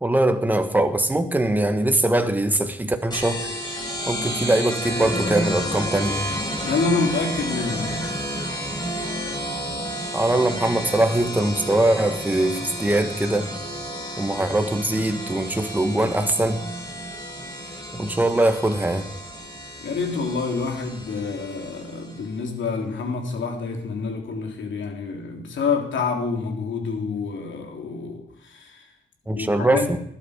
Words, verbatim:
والله ربنا يوفقه، بس ممكن يعني لسه بدري، لسه في كام شهر. ممكن في لعيبة كتير برضه تعمل أرقام تانية. ده اللي انا متاكد منه. على الله محمد صلاح يفضل مستواه في في ازدياد كده، ومهاراته تزيد، ونشوف له أجوان أحسن، وإن شاء الله ياخدها يعني. يا ريت والله الواحد آه، بالنسبه لمحمد صلاح ده يتمنى له كل خير يعني، بسبب تعبه ومجهوده و... و... ومشرفه.